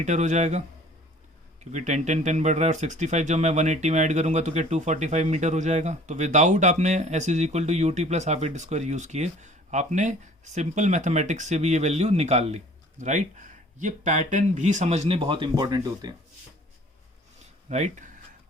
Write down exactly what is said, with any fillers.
Metre हो जाएगा, क्योंकि टेन टेन टेन बढ़ रहा है और सिक्सटी फाइव जब मैं वन एट्टी में ऐड करूँगा तो क्या टू फोर्टी फाइव मीटर हो जाएगा। तो विदाउट आपने S is equal to U T plus half eight square use किए, आपने सिंपल मैथमेटिक्स से भी ये वैल्यू निकाल ली, राइट। ये पैटर्न भी समझने बहुत इंपॉर्टेंट होते हैं, राइट।